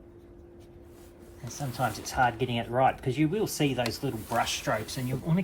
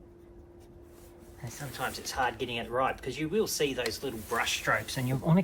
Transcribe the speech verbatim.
And sometimes it's hard getting it right because you will see those little brush strokes and you want to